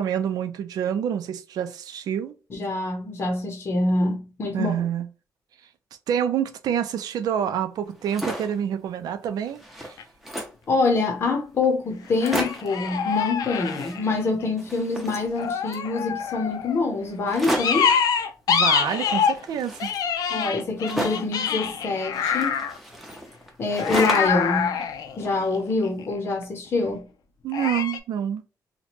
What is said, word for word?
recomendo muito Django, não sei se tu já assistiu. Já, já assisti, aham. Muito bom. É. Tu tem algum que tu tenha assistido há há pouco tempo e queira me recomendar também? Olha, há pouco tempo não tenho, mas eu tenho filmes mais antigos e que são muito bons. Vale também? Vale, com certeza. Ó, esse aqui é de dois mil e dezessete, é o Lion. Já ouviu ou já assistiu? Não, não.